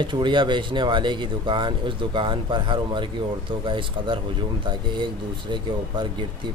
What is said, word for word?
चूड़ियाँ बेचने वाले की दुकान, उस दुकान पर हर उम्र की औरतों का इस कदर हुजूम था कि एक दूसरे के ऊपर गिरती